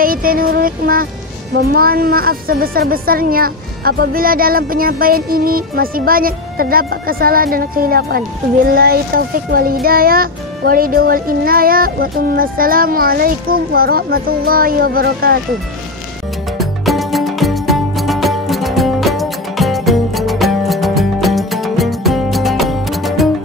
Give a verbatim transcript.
Aidinur hikmah, memohon maaf sebesar-besarnya apabila dalam penyampaian ini masih banyak terdapat kesalahan dan khilafan. Billahi taufik wal hidayah, wa ridho wal inayah, wa assalamualaikum warahmatullahi wabarakatuh.